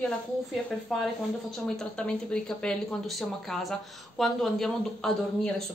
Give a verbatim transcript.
la cuffia per fare quando facciamo i trattamenti per i capelli, quando siamo a casa, quando andiamo a dormire